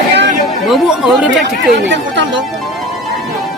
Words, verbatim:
너무 어렵게 듣고 있네.